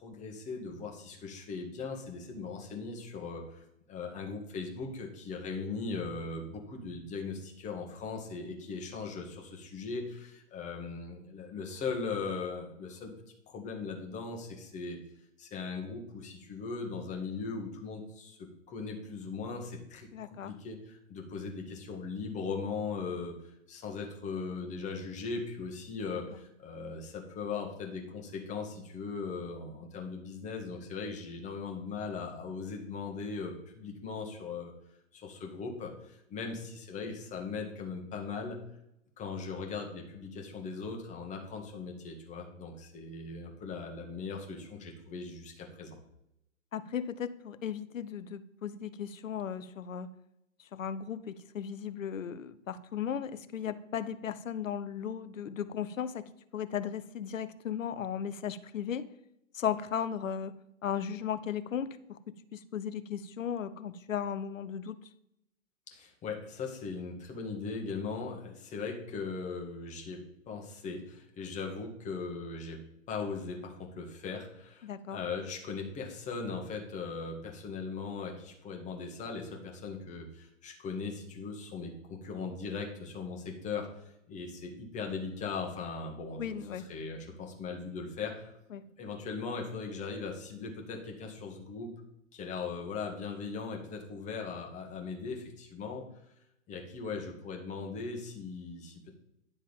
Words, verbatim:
progresser, de voir si ce que je fais est bien, c'est d'essayer de me renseigner sur, heu heu, un groupe Facebook qui réunit, heu, beaucoup de diagnostiqueurs en France et et qui échangent sur ce sujet. Hem, le le seul, heu, le seul petit problème là-dedans, c'est que c'est c'est un groupe où, si tu veux, dans un milieu où tout le monde se connaît plus ou moins, c'est très D'accord. compliqué de poser des questions librement, heu, sans être, heu, déjà jugé. Puis aussi, heu OK. heu, ça peut avoir peut-être des conséquences, si tu veux, heu, en en termes de business. Donc c'est vrai que j'ai énormément de mal à à oser demander, heu, publiquement sur, heu, sur ce groupe, même si c'est vrai que ça m'aide quand même pas mal quand je regarde les publications des autres, à en apprendre sur le métier, tu vois? Donc c'est un peu la la meilleure solution que j'ai trouvée jusqu'à présent. Après, peut-être pour éviter de de poser des questions, heu, sur, heu, sur un groupe et qui serait visible, heu, par tout le monde, est-ce qu'il y a pas des personnes dans le lot de de confiance à qui tu pourrais t'adresser directement en message privé, sans craindre, heu, un jugement quelconque pour que tu puisses poser les questions, heu, quand tu as un moment de doute? Ouais, ça, c'est une très bonne idée également. Heu, c'est vrai que j'y ai pensé et j'avoue que j'ai pas osé par contre le faire. D'accord. Heu, je connais personne en fait, heu, personnellement à qui je pourrais demander ça. Les seules personnes que je connais, si tu veux, ce sont mes concurrents directs sur mon secteur et c'est hyper délicat. Enfin bon, ce Oui, n ce ouais, serait, je pense, mal vu de le faire. ouais. Éventuellement, il faudrait que j'arrive à cibler peut-être quelqu'un sur ce groupe qui a l'air, heu, voilà, bienveillant et peut-être ouvert à à à m'aider effectivement et à qui, ouais, je pourrais demander si si peut